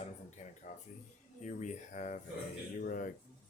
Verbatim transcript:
Adam from Cannon Coffee. Here we have a Jura